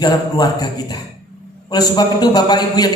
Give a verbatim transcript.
dalam keluarga kita. Oleh sebab itu Bapak Ibu yang